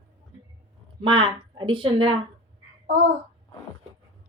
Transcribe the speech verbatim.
Math. Addition dra. Oh.